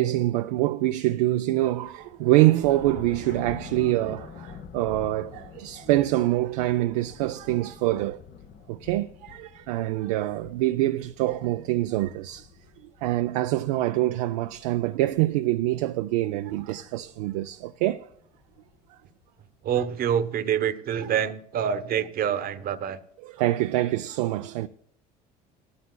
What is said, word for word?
But what we should do is, you know, going forward, we should actually uh, uh, spend some more time and discuss things further. Okay, and uh, we'll be able to talk more things on this. And as of now, I don't have much time, but definitely we'll meet up again and we'll discuss on this. Okay, Okay, okay, David. Till then, uh, take care and bye bye. thank you, thank you so much. Thank